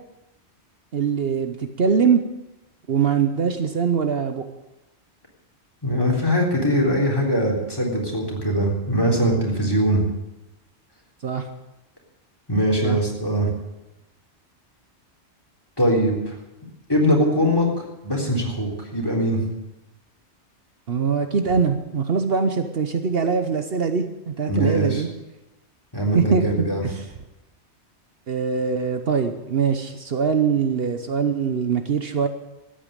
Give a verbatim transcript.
اللي بتتكلم وما عندهاش لسان ولا بق. يعني في حاجات كتير، أي حاجة تسجل صوته كده، مثلا التلفزيون. صح. ماشي يا صح. اسطى. طيب، ابن أبوك وأمك بس مش أخوك، يبقى مين؟ هو اكيد انا، ما خلاص بقى، مش هت... مش هتيجي عليا في الاسئله دي بتاعت العيله دي. ماشي يا عم، أنت جامد يا عم. آه، طيب ماشي، سؤال سؤال مكير شويه.